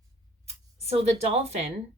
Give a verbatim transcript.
So the dolphin